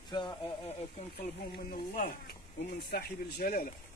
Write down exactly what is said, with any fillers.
فكنطلبوا من الله ومن صاحب الجلاله